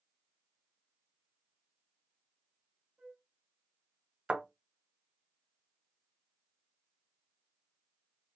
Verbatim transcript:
(no speech)